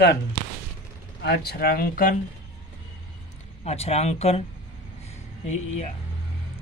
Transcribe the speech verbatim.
अक्षरांकन अक्षरांकन